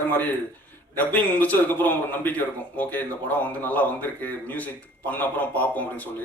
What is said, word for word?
அதே மாதிரி டப்பிங் முடிச்சதுக்கப்புறம் ஒரு நம்பிக்கை இருக்கும், ஓகே இந்த படம் வந்து நல்லா வந்திருக்கு, மியூசிக் பண்ண அப்புறம் பார்ப்போம் அப்படின்னு சொல்லி.